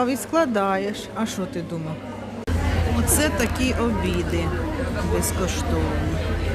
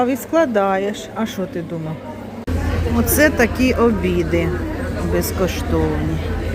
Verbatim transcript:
І складаєш. А що ти думав? Оце такі обіди безкоштовні.